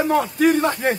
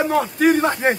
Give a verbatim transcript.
Mortinho na gente.